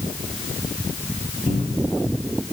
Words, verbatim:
(no speech)